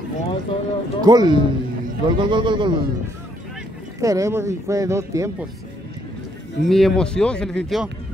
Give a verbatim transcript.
Gol, gol, gol, gol, gol, gol. Esperemos, y fue dos tiempos. Ni emoción se le sintió.